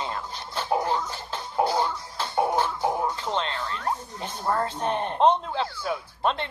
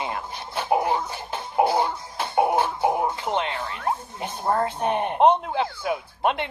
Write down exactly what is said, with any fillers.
Or, or, or, or, Clarence. It's worth it. All new episodes, Monday